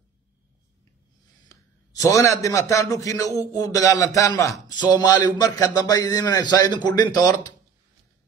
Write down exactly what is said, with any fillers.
soo inaad dhimataan dhulkiina u dagaalantaan ma Soomaali marka dambe idin inay saayidin ku dhinto horta